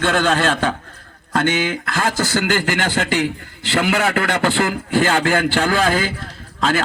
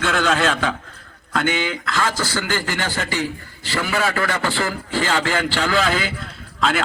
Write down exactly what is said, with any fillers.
गरज आहे आता आणि हाच संदेश देण्यासाठी शंभर आठवड्यापासून हे अभियान चालू आहे आणि